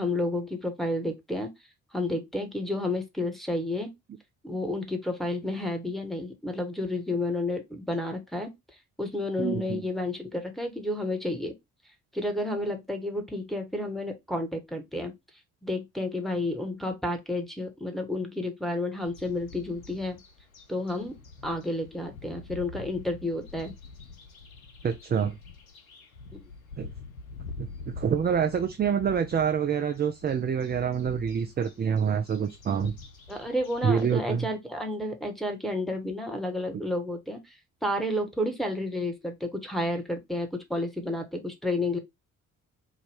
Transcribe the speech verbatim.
हम लोगों की प्रोफ़ाइल देखते हैं, हम देखते हैं कि जो हमें स्किल्स चाहिए, वो उनकी प्रोफ़ाइल में है भी या नहीं। मतलब जो रिज़्यूमे उन्होंने बना रखा है, उसमें हुँ, उन्होंने हुँ। ये मेंशन कर रखा है कि जो हमें चाहिए। फिर अगर हमें लगता है कि वो ठीक है, फिर हम उन्हें कॉन्टैक्ट करते हैं। देखते हैं कि भाई उनका पैकेज मतलब उनकी रिक्वायरमेंट हमसे मिलती-जुलती है, तो हम आगे लेके आते हैं, फिर उनका इंटरव्यू होता है। अच्छा। तो मतलब ऐसा कुछ नहीं है मतलब एचआर वगैरह जो सैलरी वगैरह मतलब रिलीज़ करती हैं, वो ऐसा कुछ काम, अ, अरे वो ना ये भी होता है? एचआर के अंडर एचआर के अंडर भी ना अलग-अलग लोग होते हैं। सारे लोग थोड़ी सैलरी रिलीज़ करते हैं, कुछ हायर करते हैं, कुछ पॉलिसी बनाते हैं, कुछ ट्रेनिंग